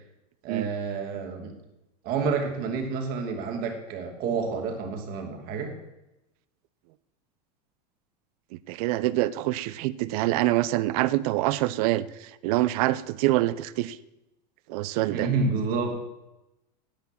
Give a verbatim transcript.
إمم. آآ عمرك اتمنيت مثلًا يبقى عندك قوة خارقة مثلًا أو حاجة؟ أنت كده هتبدأ تخش في حتة هل أنا مثلًا عارف أنت هو أشهر سؤال، اللي هو مش عارف تطير والّا تختفي، هو السؤال ده. بالضبط.